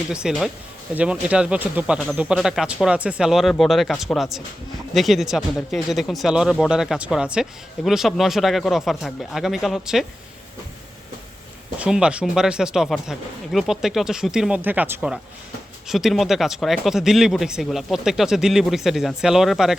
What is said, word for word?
কিন্তু সেল হয়। যেমন এটা আসবে হচ্ছে দোপাটাটা, দোপাটাটা কাজ করা আছে, সালোয়ারের বর্ডারে কাজ করা আছে, দেখিয়ে দিচ্ছি আপনাদেরকে। এই যে দেখুন সালোয়ারের বর্ডারে কাজ করা আছে, এগুলো সব নয়শো টাকা করে অফার থাকবে। আগামীকাল হচ্ছে সোমবার, সোমবারের শেষটা অফার থাকবে। এগুলো প্রত্যেকটা হচ্ছে সুতির মধ্যে কাজ করা, সুতির মধ্যে কাজ করা, এক কথা দিল্লি বুটিক্স, এগুলো প্রত্যেকটা হচ্ছে দিল্লি বুটিক্সের ডিজাইন। সালোয়ারের পারে